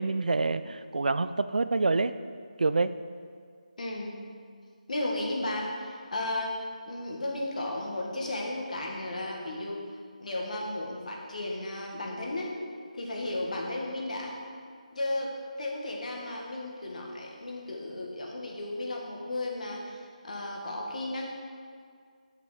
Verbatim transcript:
mình sẽ cố gắng học tập hơn và giỏi lên, kiểu vậy. Ừ. Mình cũng nghĩ như bạn. Ờ, ừm, và mình có muốn chia sẻ một cái nữa là ví dụ nếu mà muốn phát triển à, bản thân á, thì phải hiểu bản thân của mình đã. Giờ thế không thể nào mà mình cứ nói mình cứ giống ví dụ mình là một người mà ờ, có kỹ năng